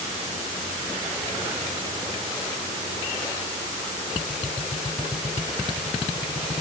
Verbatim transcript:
(no speech)